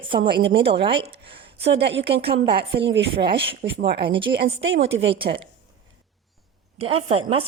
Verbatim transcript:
somewhere in the middle, right? So that you can come back feeling refreshed with more energy and stay motivated. The effort must